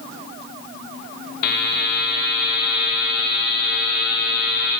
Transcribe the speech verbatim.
(no speech)